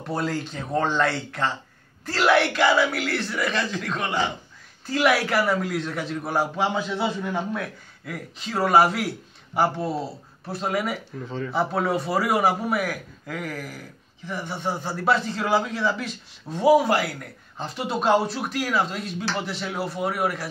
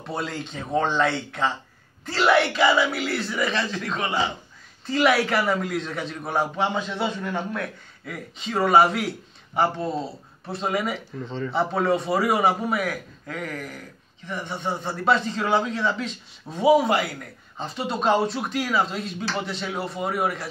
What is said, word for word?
πω, λέει, και εγώ λαϊκά. Τι λαϊκά να μιλήσεις ρε Χατζηνικολάου. Τι λαϊκά να μιλήσεις ρε Χατζηνικολάου, που άμα σε δώσουν να πούμε ε, χειρολαβή από, πώς το λένε, λεωφορείο. από λεωφορείο να πούμε, ε, θα, θα, θα, θα την πας στη χειρολαβή και θα πεις βόμβα είναι. Αυτό το καουτσούκ τι είναι αυτό, έχεις μπει ποτέ σε λεωφορείο ρε